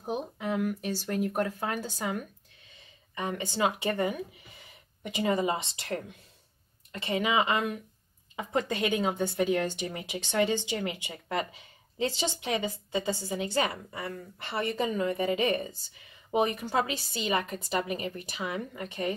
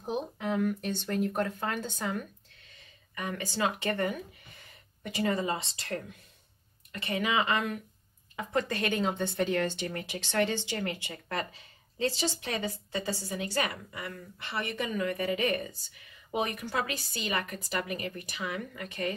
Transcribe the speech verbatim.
um, is when you've got to find the sum. Um, it's not given, but you know the last term. Okay, now um, I've put the heading of this video as geometric, so it is geometric, but let's just play this, that this is an exam. Um, how are you going to know that it is? Well, you can probably see like it's doubling every time, okay?